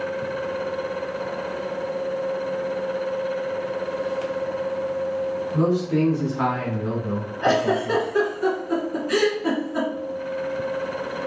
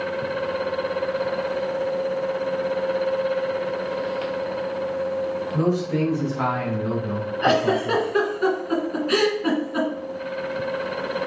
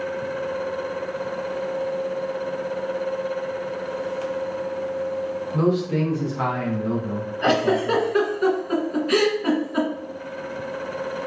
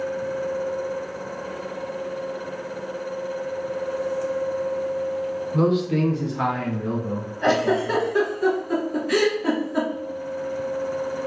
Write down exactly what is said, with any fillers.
Most things is high and will go.